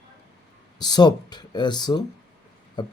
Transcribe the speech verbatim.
soft, S O